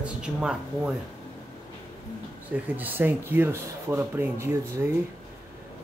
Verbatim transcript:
de maconha, cerca de cem quilos foram apreendidos aí.